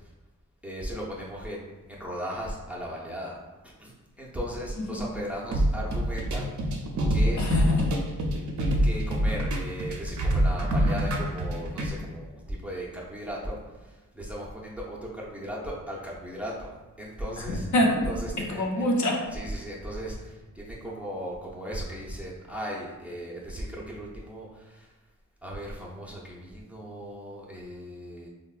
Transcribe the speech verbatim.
eh, se lo ponemos en, en rodajas a la baleada. Entonces los sanpedranos argumentan que, que comer, eh, es decir, como la baleada es como, no sé, como un tipo de carbohidrato, le estamos poniendo otro carbohidrato al carbohidrato. Entonces, entonces es como mucha. Sí, sí, sí, entonces tiene como, como eso que dicen, ay, eh, es decir, creo que el último, a ver, famoso que vino, eh,